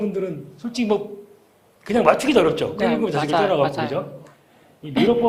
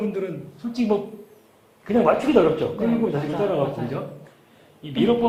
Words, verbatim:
분들은 솔직히 뭐 그냥 맞추기도 어렵죠. 끌고 자식이 떠나가고 그죠? 이 미러폰